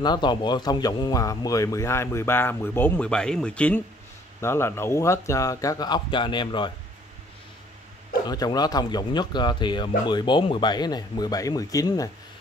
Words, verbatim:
Nó toàn bộ thông dụng mà mười, mười hai, mười ba, mười bốn, mười bảy, mười chín. Đó là đủ hết cho các cái ốc cho anh em rồi. Ở trong đó thông dụng nhất thì mười bốn, mười bảy này, mười bảy, mười chín này.